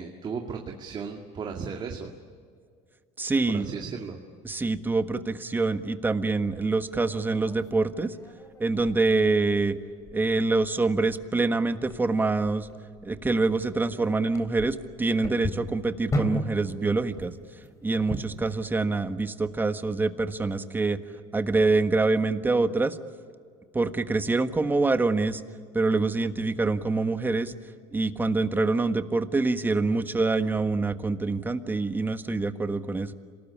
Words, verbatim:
tuvo protección por hacer eso, por así Sí, decirlo. sí tuvo protección y también los casos en los deportes en donde eh, los hombres plenamente formados eh, que luego se transforman en mujeres tienen derecho a competir con mujeres biológicas y en muchos casos se han ah, visto casos de personas que agreden gravemente a otras porque crecieron como varones, pero luego se identificaron como mujeres y cuando entraron a un deporte le hicieron mucho daño a una contrincante y, y no estoy de acuerdo con eso.